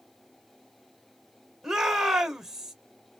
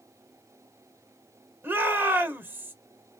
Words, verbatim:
Loose!